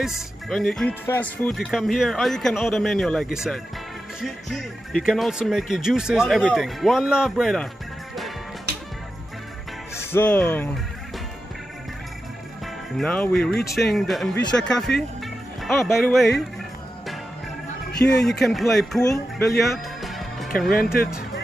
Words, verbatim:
When you eat fast food, you come here, or you can order menu like you said. You can also make your juices, One everything. Love. One love, brother. So now we're reaching the Mvisha Cafe. Oh, by the way, here you can play pool, billiard, you can rent it.